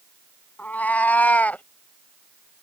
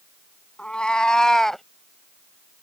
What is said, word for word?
(no speech)